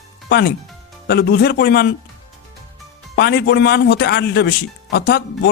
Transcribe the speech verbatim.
পানি। তাহলে দুধের পরিমাণ পানির পরিমাণ হতে আট লিটার বেশি, অর্থাৎ